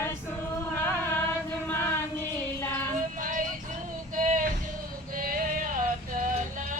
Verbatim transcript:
Suhag માંગેલા